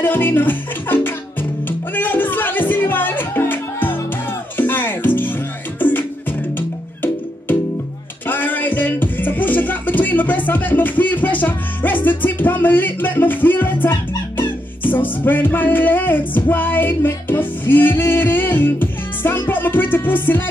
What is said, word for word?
I don't need no. When you love the song, you see me, man. Alright. Alright then. So push the gap between my breasts, I make me feel pressure. Rest the tip on my lip, make me feel better. So spread my legs wide, make me feel it in. Stamp up my pretty pussy like